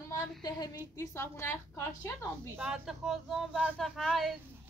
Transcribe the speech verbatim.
ما بتهميتي صابونة كاشر نبي بعد خزون بعد خايز